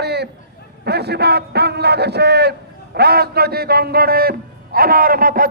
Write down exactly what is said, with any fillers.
বেশিরভাগ বাংলাদেশের রাজনৈতিক অঙ্গনে আমার মাথা